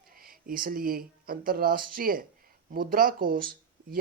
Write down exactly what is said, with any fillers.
इसलिए अंतर्राष्ट्रीय मुद्रा कोष